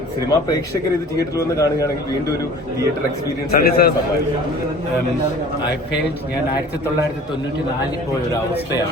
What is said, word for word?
Cinema പ്രേക്ഷകർ ഇത് തിയേറ്ററിൽ വന്ന് കാണുകയാണെങ്കിൽ വീണ്ടും ഒരു തിയേറ്റർ എക്സ്പീരിയൻസ്. ഞാൻ ആയിരത്തി തൊള്ളായിരത്തി തൊണ്ണൂറ്റി നാലിൽ പോയ ഒരു അവസ്ഥയാണ്